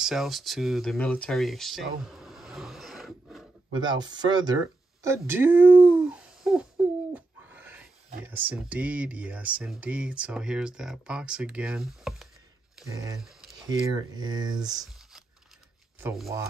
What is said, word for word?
sells to the military exchange. So, without further ado, yes indeed, yes indeed. So here's that box again, and here is the watch.